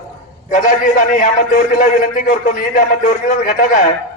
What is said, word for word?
कदाचित आणि ह्या मध्यवर्तीला विनंती करतो मी, त्या मध्यवर्तीचा घटक आहे